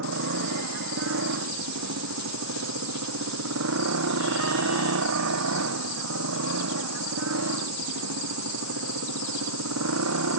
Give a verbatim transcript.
(no speech)